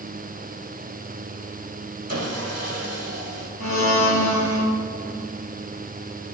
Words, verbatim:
(no speech)